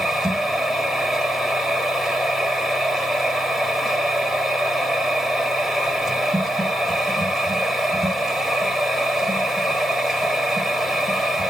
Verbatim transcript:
(no speech)